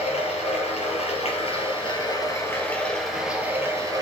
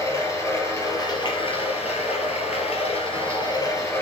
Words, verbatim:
(no speech)